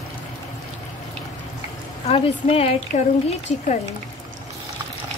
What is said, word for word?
अब इसमें ऐड करूंगी चिकन।